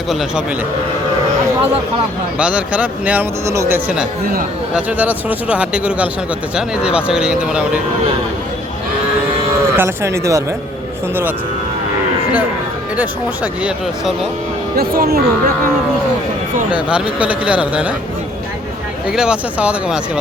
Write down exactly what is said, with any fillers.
করলেন সব মিলে? বাজার খারাপ, নেওয়ার মতো তো লোক দেখছে না। আচ্ছা, যারা ছোট ছোট হাড্ডি গরু কালেকশন করতে চান, এই যে বাচ্চাগুলি কিন্তু মোটামুটি কালেকশনে নিতে পারবেন। সুন্দর বাচ্চা। এটা এটা সমস্যা কি? এটা চর্ম ভার্মিক করলে ক্লিয়ার হবে, তাই না? এগুলো বাচ্চা চাওয়া কেমন আজকে